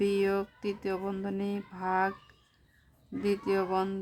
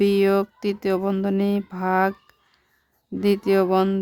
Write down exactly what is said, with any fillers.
বিয়োগ তৃতীয় বন্ধনী ভাগ দ্বিতীয় বন্ধনী